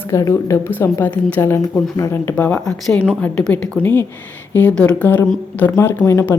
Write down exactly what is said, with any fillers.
గడు డబ్బు సంపాదించాలనుకుంటున్నాడంట బావ. అక్షయ్ను అడ్డు పెట్టుకుని ఏ దుర్గారం దుర్మార్గమైన పని